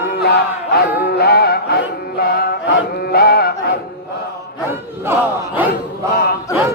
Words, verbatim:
আল্লাহ আল্লাহ আল্লাহ আল্লাহ আল্লাহ